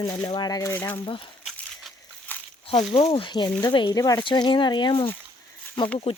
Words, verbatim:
നല്ല വാടക വീടാകുമ്പോൾ അല്ലോ എന്ത് വെയിൽ പടച്ചോനേന്നറിയാമോ. നമുക്ക്